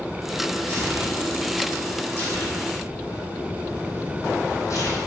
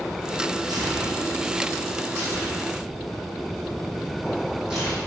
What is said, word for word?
(no speech)